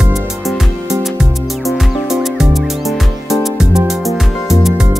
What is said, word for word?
(no speech)